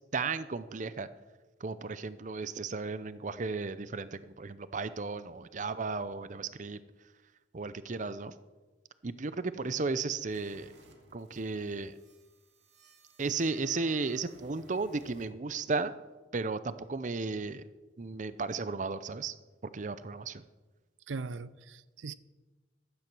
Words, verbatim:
tan compleja como por ejemplo este, saber un lenguaje diferente como por ejemplo Python o Java o JavaScript o el que quieras, ¿no? Y yo creo que por eso es este, como que ese, ese, ese punto de que me gusta, pero tampoco me, me parece abrumador, ¿sabes? Porque lleva programación. Claro. Sí, sí.